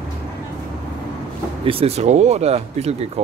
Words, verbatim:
Ist es roh oder ein bisschen gekocht?